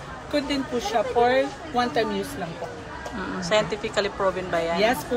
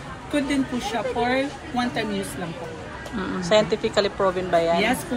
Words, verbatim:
Good din po siya for one-time use lang po. Mm-hmm. Scientifically proven ba yan? Yes po.